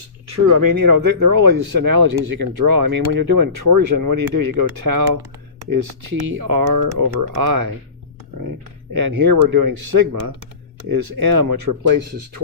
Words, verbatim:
true. I mean, you know, there, there are all these analogies you can draw. I mean, when you're doing torsion, what do you do? You go tau is T R over I, right? And here we're doing sigma is M, which replaces torsion.